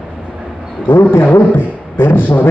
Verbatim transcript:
Golpe a golpe, verso a verso.